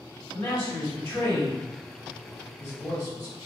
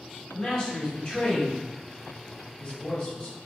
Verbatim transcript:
The master is betrayed. His voice was